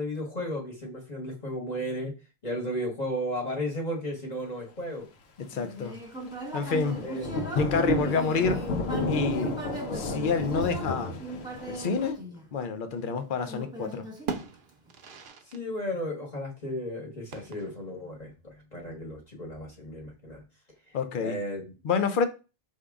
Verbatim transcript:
de videojuego, que siempre al final del juego muere y el otro videojuego aparece porque si no, no hay juego. Exacto. En fin, Jim Carrey volvió a morir y si él no deja el cine, bueno, lo tendremos para Sonic cuatro. Sí, bueno, ojalá que, que sea así, en el fondo, para que los chicos la pasen bien más que nada. Ok. Eh, bueno, Fred,